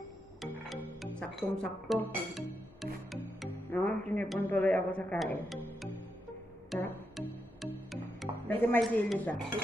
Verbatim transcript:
Saktong-sakto. No, sinipon tuloy ako sa kain. Sarap. Kasi may sili siya.